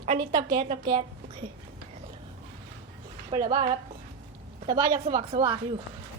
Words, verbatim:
อันนี้เตาแก๊สเตาแก๊สโอเคไปไหนบ้างครับแต่บ้านยังสว่างสว่างอยู่